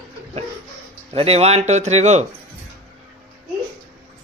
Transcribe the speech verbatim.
Ready, one, two, three, go.